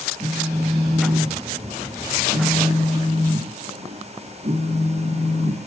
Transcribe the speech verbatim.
(no speech)